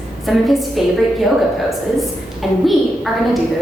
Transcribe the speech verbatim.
some of his favorite yoga poses, and we are gonna do those